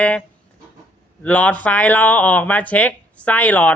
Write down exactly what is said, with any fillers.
หลอดไฟเราออกมาเช็คไส้หลอด